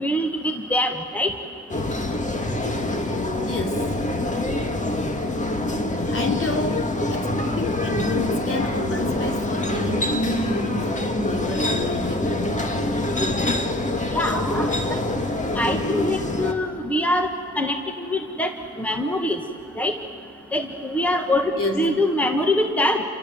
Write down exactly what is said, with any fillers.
filled with them, right? Yes, and uh, expecting animals can open space for many Yeah, but I think like uh, we are connected with that memories, right? Like we are already Yes, filled with memory with them.